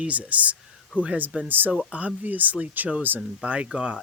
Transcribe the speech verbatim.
Jesus, who has been so obviously chosen by God